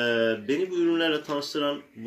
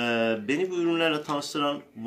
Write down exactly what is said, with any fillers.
Beni bu ürünlerle tanıştıran